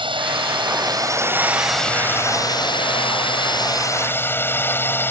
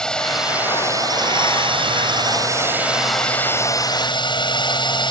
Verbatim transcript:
(no speech)